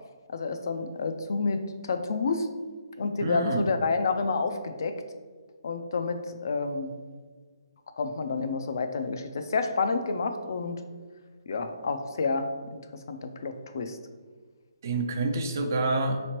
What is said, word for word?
Also er ist dann äh, zu mit Tattoos und die werden so der Reihe nach immer aufgedeckt und damit ähm, kommt man dann immer so weiter in der Geschichte. Das ist sehr spannend gemacht und ja, auch sehr interessanter Plot-Twist. Den könnte ich sogar